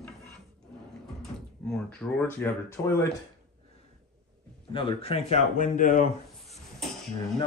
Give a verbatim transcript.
More drawers. You have your toilet, another crank out window, and another